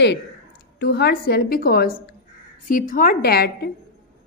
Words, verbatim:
said to herself because she thought that